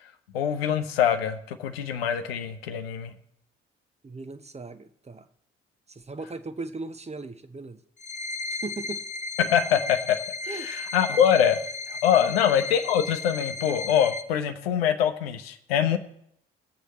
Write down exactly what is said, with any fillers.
Ou Vinland Saga, que eu curti demais aquele, aquele anime. Vinland Saga, tá. Você sabe botar então coisa que eu nunca assisti na lista, beleza. Agora, ó, não, mas tem outros também, pô, ó, por exemplo, Full Metal Alchemist. É muito.